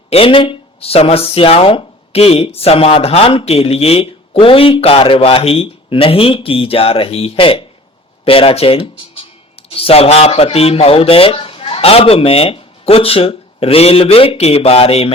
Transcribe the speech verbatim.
इन समस्याओं के समाधान के लिए कोई कार्यवाही नहीं की जा रही है। Para change. सभापति महोदय, अब मैं कुछ रेलवे के बारे में